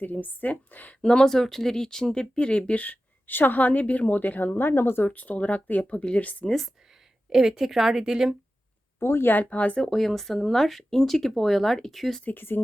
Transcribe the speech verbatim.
göstereyim size. Namaz örtüleri içinde birebir şahane bir model hanımlar. Namaz örtüsü olarak da yapabilirsiniz. Evet, tekrar edelim. Bu yelpaze oyamız hanımlar. İnci gibi oyalar iki yüz sekiz